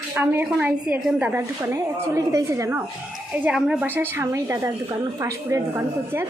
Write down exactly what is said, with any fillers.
আমি এখন আইছি একজন দাদার দোকানে। অ্যাকচুয়ালি কী হয়েছে জানো, এই যে আমরা বাসার সামনেই দাদার দোকান, ফাস্টফুডের দোকান করছে।